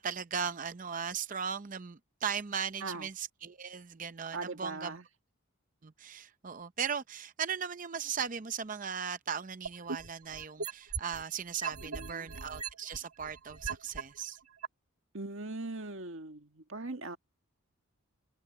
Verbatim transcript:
talagang ano, ah, strong na time Ah. management skills gano'n Oh, na 'di bonggang ba? oo. Pero ano naman yung masasabi mo sa mga taong naniniwala na yung, ah, sinasabi na burnout is just a part of success? Hmm, burnout.